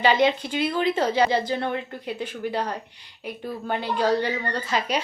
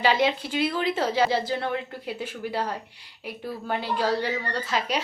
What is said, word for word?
ডালিয়ার খিচুড়ি করি তো, যার জন্য ওর একটু খেতে সুবিধা হয়, একটু মানে জল জল মতো থাকে।